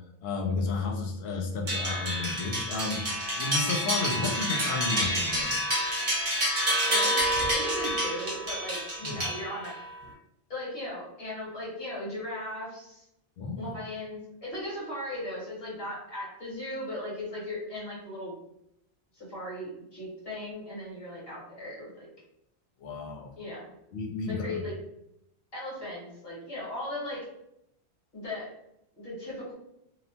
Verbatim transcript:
uh, because my house is uh, stepped out of the gate. Um, so far as what kind of time do you think? It doesn't do, but like, you know, you're on a, like, you know, and like, you know, giraffes, Okay. lions. It's like a safari though, so it's like not at the zoo, but like it's like you're in like the little safari jeep thing, and then you're like out there with like, Wow. you know, Me, me the neither. great like elephants, like, you know, all the like the the typical